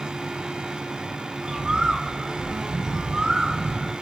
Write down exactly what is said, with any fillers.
(no speech)